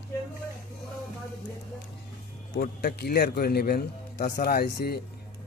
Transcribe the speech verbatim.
পোর্টটা clear করে নেবেন। তাছাড়া আইসি